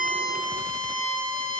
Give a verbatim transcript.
(no speech)